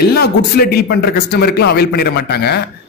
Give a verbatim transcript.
எல்லா குட்ஸ்ல டீல் பண்ற கஸ்டமருக்குலாம் அவைல் பண்ணிட மாட்டாங்க.